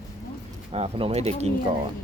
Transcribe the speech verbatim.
อ่าขนมให้เด็กกินก่อน